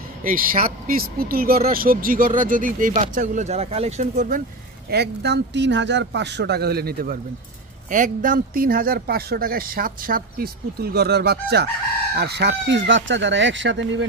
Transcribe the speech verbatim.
এই সাত পিস পুতুল গররা সবজি গররা যদি এই বাচ্চাগুলো যারা কালেকশন করবেন একদম তিন হাজার পাঁচশো টাকা হলে নিতে পারবেন। একদম তিন হাজার পাঁচশো টাকায় সাত সাত পিস পুতুল গররার বাচ্চা। আর সাত পিস বাচ্চা যারা একসাথে নেবেন